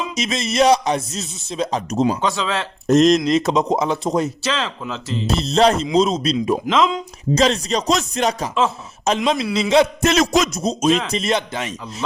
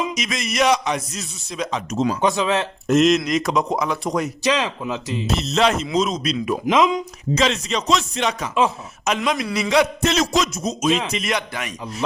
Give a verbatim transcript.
ibe ya azizu sebe aduguma kosobe eh ne kaba ko ala tokoy tiens konati billahi moru bindo nam garizige ko siraka almami ninga teli ko jugu o yeteliya dan